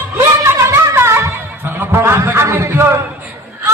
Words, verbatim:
Ini yang ada. Apa